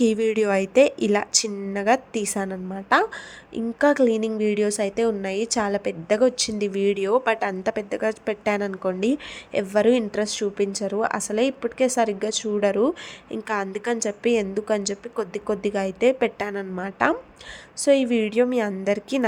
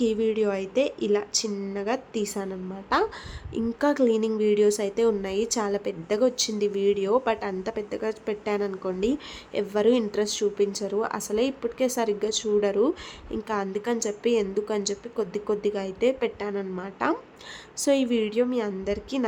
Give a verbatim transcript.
ఈ వీడియో అయితే ఇలా చిన్నగా తీసానన్నమాట. ఇంకా క్లీనింగ్ వీడియోస్ అయితే ఉన్నాయి. చాలా పెద్దగా వచ్చింది వీడియో, బట్ అంత పెద్దగా పెట్టాను అనుకోండి ఎవ్వరూ ఇంట్రెస్ట్ చూపించరు, అసలే ఇప్పటికే సరిగ్గా చూడరు. ఇంకా అందుకని చెప్పి ఎందుకని చెప్పి కొద్ది కొద్దిగా అయితే పెట్టానన్నమాట. సో ఈ వీడియో మీ అందరికీ